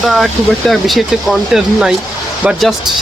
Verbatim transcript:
খুব একটা বেশি একটা কন্টেন্ট নাই, বাট জাস্ট